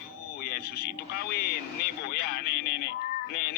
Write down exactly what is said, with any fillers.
Oh, Yesus itu kawin. Nih Bu, ya, nih, nih, nih. Nih, nih.